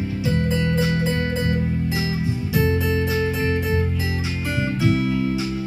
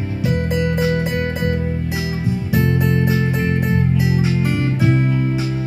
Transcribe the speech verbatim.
(no speech)